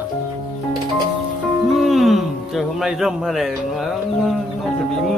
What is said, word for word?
Uhm, trời hôm nay râm hay là nó, nó, nó chuẩn bị mưa.